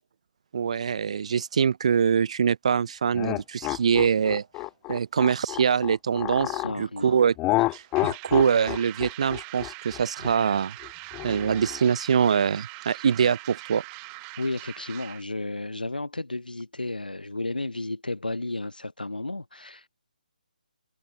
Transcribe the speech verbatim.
Ouais, j'estime que tu n'es pas un fan de tout ce qui est euh, commercial et tendance. Du coup, euh, du coup euh, le Vietnam, je pense que ça sera euh, la destination euh, idéale pour toi. Oui, effectivement, je, j'avais en tête de visiter, euh, je voulais même visiter Bali à un certain moment,